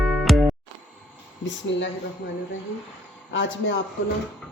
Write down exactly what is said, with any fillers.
बिस्मिल्लाहिर्रहमानिर्रहीम। आज मैं आपको ना